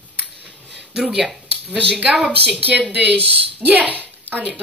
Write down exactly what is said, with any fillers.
Drugie. Wyżygałam się kiedyś... Nie! A nie,